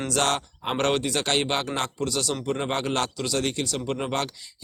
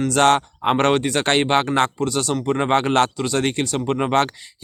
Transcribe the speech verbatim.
लांजा, अमरावतीचा काही भाग, नागपूरचा संपूर्ण भाग, लातूरचा देखील संपूर्ण भाग